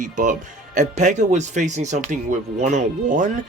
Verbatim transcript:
keep up. If Pekka was facing something with one oh one,